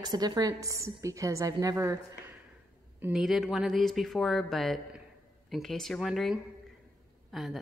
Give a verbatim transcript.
makes a difference because I've never needed one of these before, but in case you're wondering, uh, that's